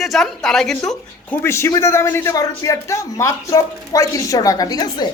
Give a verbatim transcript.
চান তারা কিন্তু খুবই সীমিত দামে নিতে পারবেন পেয়ারটা মাত্র পঁয়ত্রিশশো টাকা। ঠিক আছে,